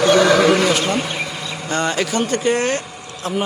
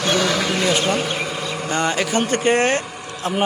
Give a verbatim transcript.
Video নিয়ে আসলাম। এখান থেকে